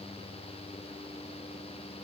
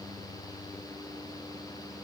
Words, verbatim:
(no speech)